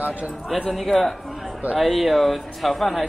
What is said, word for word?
变成一个，还有炒饭还